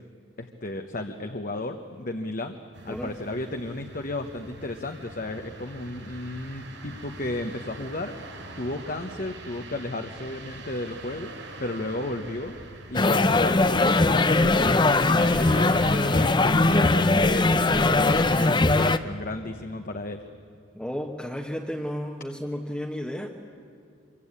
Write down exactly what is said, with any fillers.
este, o sea, el, el jugador del Milán, al parecer había tenido una historia bastante interesante. O sea, es, es como un, un tipo que empezó a jugar, tuvo cáncer, tuvo que alejarse obviamente del juego, pero luego volvió. Y... grandísimo para él. Oh, caray, fíjate, no, eso no tenía ni idea.